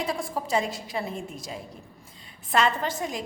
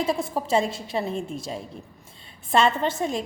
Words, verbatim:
तक उसको औपचारिक शिक्षा नहीं दी जाएगी। सात वर्ष से लेकर